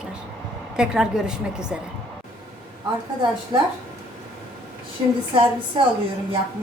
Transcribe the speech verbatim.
Tekrar görüşmek üzere. Arkadaşlar, şimdi servise alıyorum yapmış.